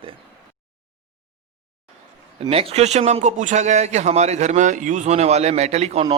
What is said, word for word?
next question में हमको पूछा गया है कि हमारे घर में यूज होने वाले मेटेलिक और